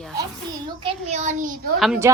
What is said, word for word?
Actually, look at me only. Don't